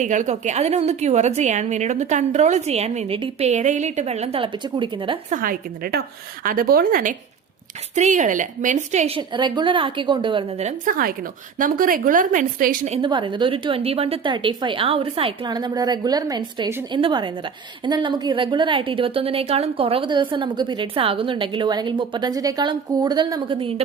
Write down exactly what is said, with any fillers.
കുട്ടികൾക്കൊക്കെ അതിനൊന്ന് ക്യൂർ ചെയ്യാൻ വേണ്ടിയിട്ട്, ഒന്ന് കൺട്രോൾ ചെയ്യാൻ വേണ്ടിയിട്ട് ഈ പേരയിലിട്ട് വെള്ളം തിളപ്പിച്ച് കുടിക്കുന്നത് സഹായിക്കുന്നുണ്ട് കേട്ടോ. അതുപോലെ തന്നെ സ്ത്രീകളിൽ മെൻസ്ട്രേഷൻ റെഗുലർ ആക്കി കൊണ്ടുവരുന്നതിനും സഹായിക്കുന്നു. നമുക്ക് റെഗുലർ മെൻസ്ട്രേഷൻ എന്ന് പറയുന്നത് ഒരു twenty one two thirty five ആ ഒരു സൈക്കിളാണ് നമ്മുടെ റെഗുലർ മെൻസ്ട്രേഷൻ എന്ന് പറയുന്നത്. എന്നാൽ നമുക്ക് ഇറഗുലർ ആയിട്ട് ഇരുപത്തൊന്നിനേക്കാളും കുറവ് ദിവസം നമുക്ക് പീരിയഡ്സ് ആകുന്നുണ്ടെങ്കിലോ അല്ലെങ്കിൽ മുപ്പത്തഞ്ചിനേക്കാളും കൂടുതൽ നമുക്ക് നീണ്ട